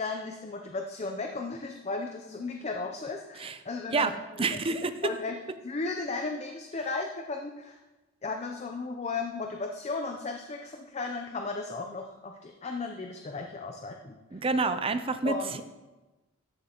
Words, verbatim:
dann ist die Motivation weg und ich freue mich, dass es umgekehrt auch so ist. Also wenn man Ja. erfolgreich fühlt in einem Lebensbereich, dann ja, hat man so eine hohe Motivation und Selbstwirksamkeit, dann kann man das auch noch auf die anderen Lebensbereiche ausweiten. Genau, einfach mit Und